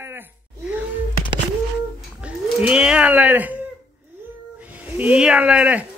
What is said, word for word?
đây. Yeah, lại đây. Yeah, lại đây.